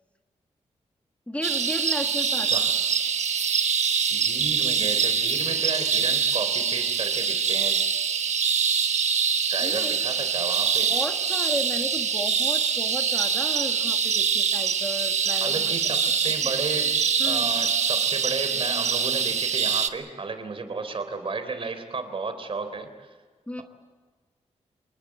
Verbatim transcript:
गिर गिर national park. वाह, गिर में गए थे। गिर में तो यार हिरन कॉपी पेस्ट करके दिखते हैं। टाइगर दिखा था क्या वहाँ पे? बहुत सारे, मैंने तो बहुत बहुत ज़्यादा वहाँ पे देखे टाइगर, हालांकि सबसे बड़े आ, सबसे बड़े मैं हम लोगों ने देखे थे यहाँ पे। हालांकि मुझे बहुत शौक है, वाइल्ड लाइफ का बहुत शौक है।